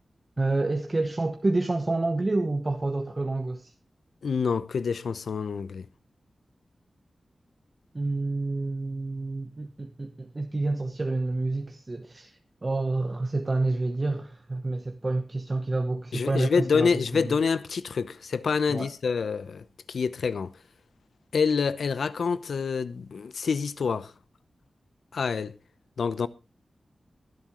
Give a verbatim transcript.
Euh, est-ce qu'elle chante que des chansons en anglais ou parfois d'autres langues aussi? Non, que des chansons en anglais. Hmm, hmm, hmm, hmm, hmm. Est-ce qu'il vient de sortir une musique c'est- oh, cette année, je vais dire, mais c'est pas une question qui va beaucoup, c'est Je, pas une je vais te réponse qui va donner, je vais te beaucoup. donner un petit truc. C'est pas un Ouais. indice euh, qui est très grand. Elle, elle raconte euh, ses histoires à elle. Donc, dans